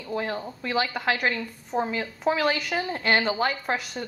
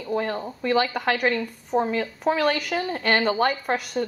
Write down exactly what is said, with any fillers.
oil. We like the hydrating formu formulation and the light, fresh